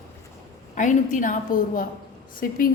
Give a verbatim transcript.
ஐநூற்றி நாற்பது ரூபா. ஷிப்பிங்